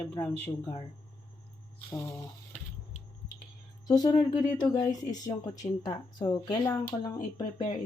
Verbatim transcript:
brown sugar. So, susunod ko dito guys is yung kutsinta. So, kailangan ko lang i-prepare